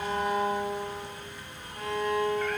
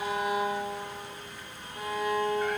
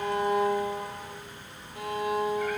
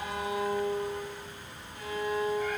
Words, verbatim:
(no speech)